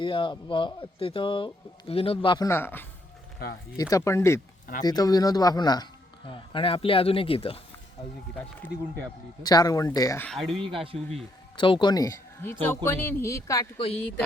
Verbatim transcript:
तिथं विनोद बाफना, इथं पंडित, तिथं विनोद बाफना आणि आपली अजून एक इथं. किती गुंठे आपली? चार गुंठे. आडवी का उभी? चौकोनी. ही चौकोनी ही काटको ही